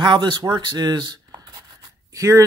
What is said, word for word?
How this works is here